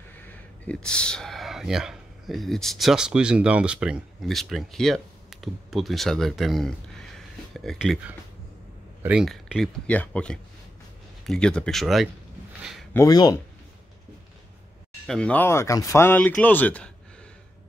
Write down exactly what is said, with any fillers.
it's yeah it's just squeezing down the spring, this spring here, to put inside the returning uh, clip, ring, clip, yeah, okay, you get the picture, right? Moving on. And now I can finally close it.